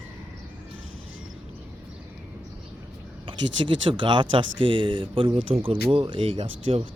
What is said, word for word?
কিছু কিছু গাছ আজকে পরিবর্তন করব। এই গাছটিও